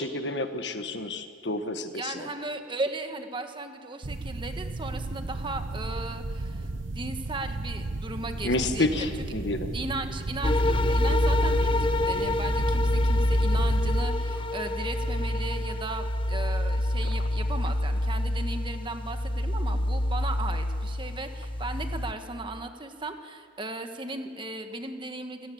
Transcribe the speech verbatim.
şekilde mi yaklaşıyorsunuz Doğu felsefesine? Yani hem öyle hani başlangıcı o şekildeydi, sonrasında daha e, dinsel bir duruma geçti. Mistik diyelim. İnanç, inanç, inanç zaten mistik. Yani bence kimse kimse inancını e, diretmemeli ya da e, şey yap, yapamaz yani. Kendi deneyimlerinden bahsederim ama bu bana ait bir şey ve ben ne kadar sana anlatırsam e, senin e, benim deneyimlediğim